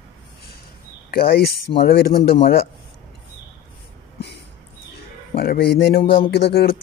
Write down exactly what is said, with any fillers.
Guys മഴ വരുന്നുണ്ട്. മഴ മഴ പെയ്യുന്നതിന് മുമ്പ് നമുക്കിതൊക്കെ